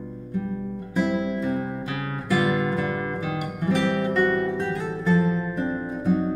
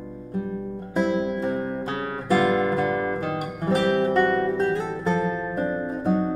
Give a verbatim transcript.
(no speech)